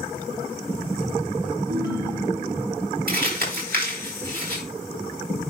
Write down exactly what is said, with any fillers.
(no speech)